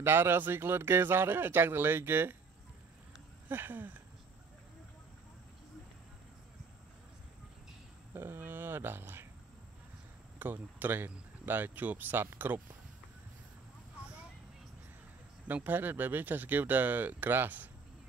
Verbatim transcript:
đã ra xịt luôn kia sao đấy chẳng được lên kia đã lại con train đã chụp sạt cụp đang phép đấy baby just give the grass